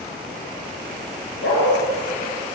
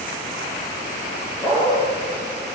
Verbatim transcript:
(no speech)